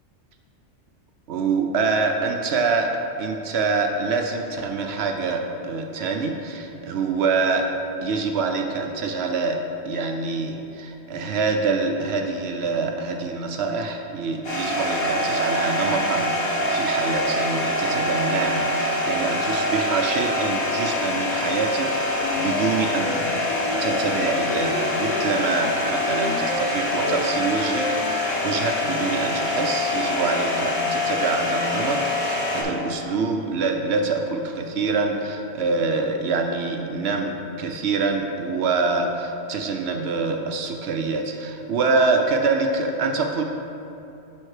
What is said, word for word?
وأنت أنت لازم تعمل حاجة آآ تاني، هو يجب عليك أن تجعل يعني هذا ال هذه ال هذه النصائح ي يجب عليك أن تجعلها نمطًا في حياتك وأن تتبناها، يعني أن تصبح شيئًا جزءًا من حياتك بدون أن تنتبه إليه، مثلما مثلًا تستفيق وتغسل وجهك وجهك بدون أن تحس، يجب عليك أن تتبع هذا النمط، هذا الأسلوب، لا لا تأكل كثيرًا، آآ يعني نم كثيرًا وتجنب السكريات، وكذلك أنت قل